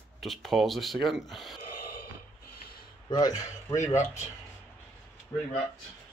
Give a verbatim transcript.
just pause this again. Right, rewrapped, rewrapped.